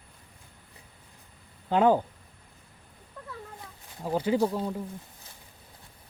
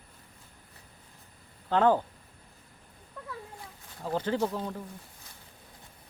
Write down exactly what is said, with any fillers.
കാണാവോ? ആ കുറച്ചുകൂടി പൊക്കം അങ്ങോട്ട്.